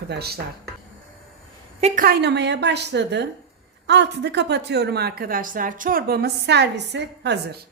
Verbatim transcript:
Arkadaşlar. Ve kaynamaya başladı. Altını kapatıyorum arkadaşlar. Çorbamız servisi hazır.